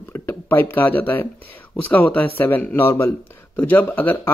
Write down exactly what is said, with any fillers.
Pipe कहा जाता है, उसका होता है सेवन नॉर्मल। तो जब अगर